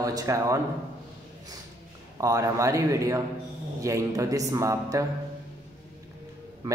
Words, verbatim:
हो चुका है ऑन और हमारी वीडियो यहीं तो समाप्त।